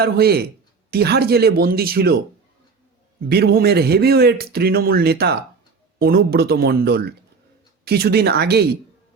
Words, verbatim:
হয়ে তিহার জেলে বন্দী ছিল বীরভূমের হেভিওয়েট তৃণমূল নেতা অনুব্রত মণ্ডল। কিছুদিন আগেই